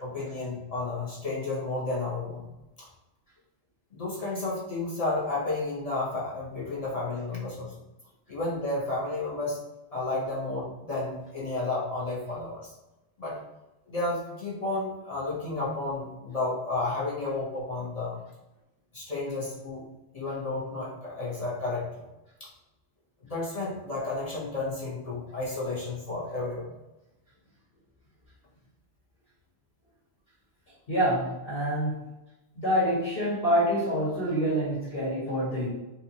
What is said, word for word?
opinion on a stranger more than our own. Those kinds of things are happening in the fa- between the family members also. Even their family members uh, like them more than any other online followers. But they are keep on uh, looking upon the uh, having a hope upon the strangers who even don't know exact correctly. That's when the connection turns into isolation for everyone. Yeah, and the addiction part is also real and scary for the youth.